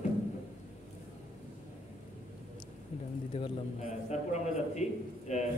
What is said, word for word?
দিতে পারলাম না। তারপর আমরা যাচ্ছি